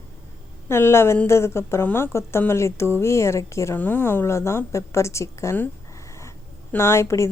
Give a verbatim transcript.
நல்லா வெந்ததுக்கப்புறமா கொத்தமல்லி தூவி இறக்கிடணும். அவ்வளோதான் பெப்பர் சிக்கன். நான் இப்படி